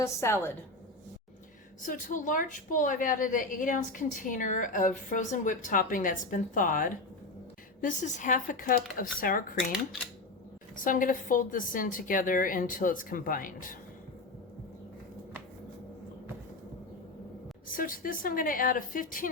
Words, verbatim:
salad. So to a large bowl, I've added an eight ounce container of frozen whipped topping that's been thawed. This is half a cup of sour cream. So I'm going to fold this in together until it's combined. So to this I'm going to add a fifteen